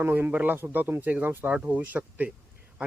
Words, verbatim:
नोव्हेंबरला सुद्धा तुमची एक्झाम स्टार्ट होऊ शकते.